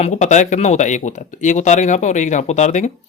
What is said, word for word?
हमको पता है कितना होता है, एक होता है, तो एक उतारेंगे यहाँ पे और एक यहाँ पे उतार देंगे।